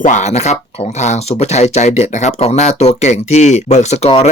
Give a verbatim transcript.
กว่านะครับของทางสุภชัยใจเด็ดนะครับกองหน้าตัวเก่งที่เบิกสกอร์